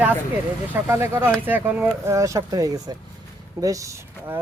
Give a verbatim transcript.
আজকের এই যে সকালে করা হয়েছে এখন শক্ত হয়ে গেছে বেশ।